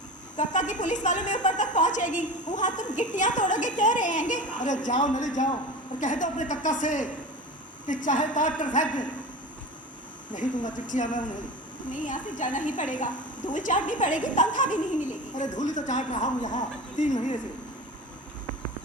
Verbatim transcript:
कब तक ये पुलिस वालों में ऊपर तक पहुंचेगी? वहाँ तुम गिट्टियाँ तोड़ोगे, क्या रहेंगे? अरे जाओ नली जाओ और कह दो अपने कक्का से कि चाहे काट कर फेंक दे, नहीं दूंगा चिट्ठियाँ मैं उन्हें। नहीं, यहाँ से जाना ही पड़ेगा, धूल चाटनी पड़ेगी, तनख्वाह भी नहीं मिलेगी। अरे धूल तो चाट रहा हूँ यहाँ तीन महीने से।